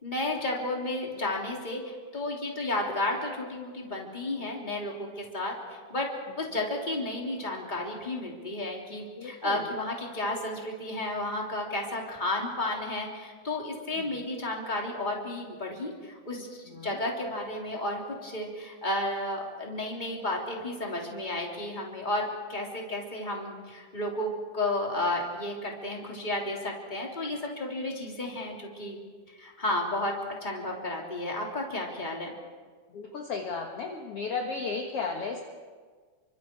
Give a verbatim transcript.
नए जगहों में जाने से तो ये तो यादगार तो छोटी-मोटी बनती ही हैं नए लोगों के साथ, बट उस जगह की नई-नई जानकारी भी मिलती है कि अ, कि वहाँ की क्या संस्कृति है, वहाँ का कैसा खान-पान है। तो इससे मेरी जानकारी और भी बढ़ी उस जगह के बारे में और कुछ अ, नई-नई बातें भी समझ में आई कि हमें और कैसे-कैसे हम लोगों को अ, ये करते हैं, खुशियाँ दे सकते हैं। तो ये सब छोटी-छोटी चीज़ें हैं जो कि हाँ, बहुत अच्छा अनुभव कराती है। आपका क्या ख़्याल है? बिल्कुल सही कहा आपने। मेरा भी यही ख़्याल है।